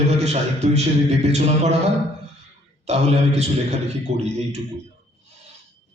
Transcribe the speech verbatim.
লেখাকে সাহিত্য হিসেবে বিবেচনা করা হয় তাহলে আমি কিছু লেখালেখি করি, এইটুকুই।